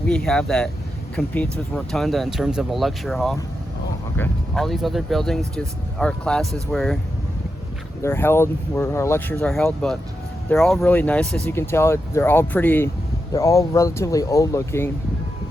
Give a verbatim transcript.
We have that competes with Rotunda in terms of a lecture hall. Oh, okay. All these other buildings just are classes where they're held, where our lectures are held, but they're all really nice. As you can tell, they're all pretty, they're all relatively old looking.